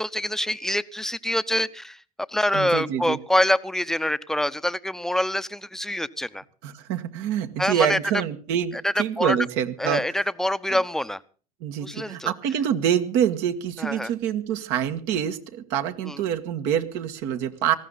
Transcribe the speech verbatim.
চলছে কিন্তু সেই ইলেকট্রিসিটি হচ্ছে আপনার আ জি, জি, ক জি। কয়লা পুড়িয়ে জেনারেট করা হচ্ছে। তাহলে কি মোরাললেস কিন্তু কিছুই হচ্ছে না। জি, হ্যাঁ, মানে এটা একটা একদম ঠিক, এটা একটা ঠিক বড় একটা বলেছেন। তো হ্যাঁ, এটা একটা বড় বিড়ম্বনা। জি, জি। বুঝলেন তো? আপনি কিন্তু দেখবেন যে কিছু, হ্যাঁ, কিছু হ্যাঁ। কিন্তু সায়েন্টিস্ট তারা হুম, কিন্তু এরকম বের করেছিল যে পা